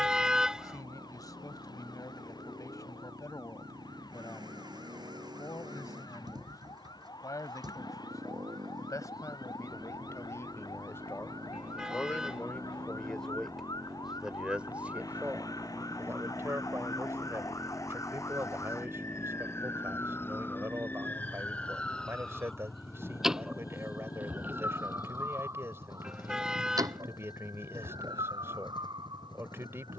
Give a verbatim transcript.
seeing it is supposed to be merely a probation for a better world, but um, poor innocent animals. Why are they tortured so? The best plan will be to wait until the evening when it's dark, early in the morning before he is awake, so that he doesn't see it fall, for that would terrify him worse than ever. The people of the highly respectable class, knowing a little about him by report, might have said that he seemed likely to err rather in the possession of too many ideas than to be a dreamy ist of some sort, or too deeply